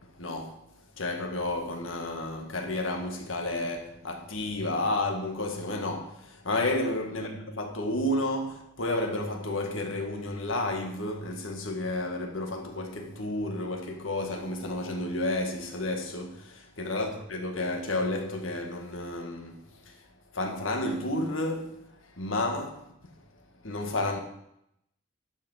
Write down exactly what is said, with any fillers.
No, cioè proprio con eh, carriera musicale attiva, album, cose come no. Magari ne ne avrebbero fatto uno, poi avrebbero fatto qualche reunion live, nel senso che avrebbero fatto qualche tour, qualche cosa, come stanno facendo gli Oasis adesso, che tra l'altro credo che, cioè ho letto che non, ehm, fan- faranno il tour, ma non faranno